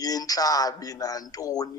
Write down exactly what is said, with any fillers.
yentlabi nantoni